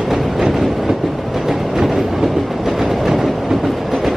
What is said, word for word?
(no speech)